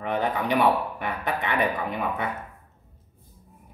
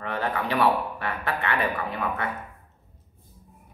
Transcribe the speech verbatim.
rồi ta cộng cho một, à, tất cả đều cộng cho một thôi.